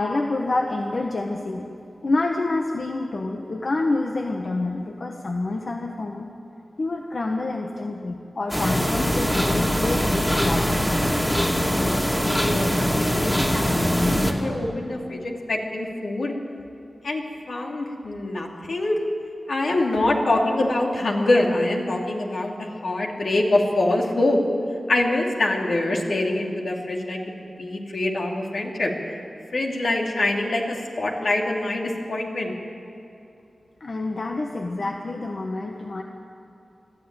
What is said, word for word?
dial-up would have ended jealousy. Imagine us being told you can't use the internet because someone's on the phone. You would crumble instantly or transform to I opened the fridge expecting food and found nothing. I am not talking about hunger. I am talking about the heartbreak of false hope. I will stand there staring into the fridge like it betrayed our friendship. Fridge light shining like a spotlight on my disappointment. And that is exactly the moment one